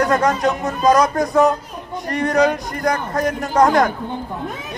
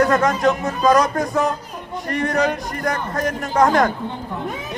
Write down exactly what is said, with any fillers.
대사관 정문 바로 앞에서 시위를 시작하였는가 하면